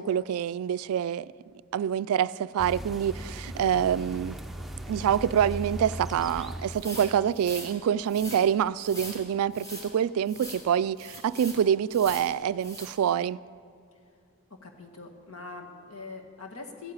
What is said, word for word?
quello che invece avevo interesse a fare, quindi ehm, diciamo che probabilmente è stata è stato un qualcosa che inconsciamente è rimasto dentro di me per tutto quel tempo e che poi a tempo debito è, è venuto fuori. Ho capito, ma eh, avresti